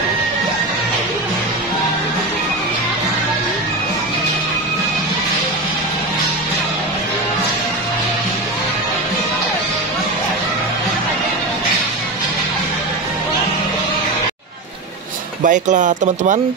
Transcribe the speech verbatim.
Baiklah teman-teman,